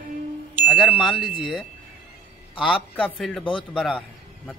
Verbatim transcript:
अगर मान लीजिए आपका फील्ड बहुत बड़ा है,